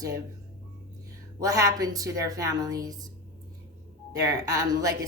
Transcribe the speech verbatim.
What happened to their families, their um, legacy?